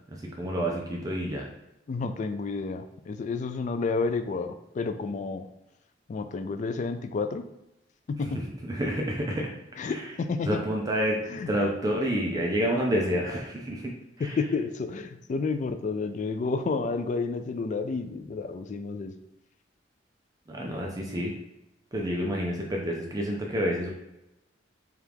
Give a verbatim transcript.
así como lo basiquito y ya. No tengo idea. Eso, eso sí no lo he averiguado. Pero como, como tengo el S veinticuatro. Esa punta de traductor y ya llegamos donde sea. Eso, eso no importa. O sea, yo digo algo ahí en el celular y traducimos eso. Ah, no, así sí. Pues digo, imagínense perderse. Es que yo siento que a veces